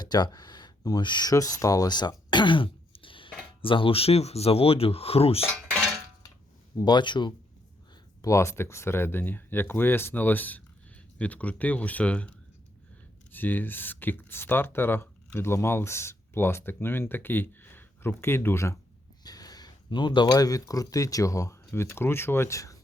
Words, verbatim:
Думаю, що сталося? Заглушив, заводю, хрусь. Бачу пластик всередині. Як вияснилось, відкрутив усе ці з кікстартера, відламався пластик. Ну він такий хрупкий дуже. Ну давай відкрутити його, відкручувати.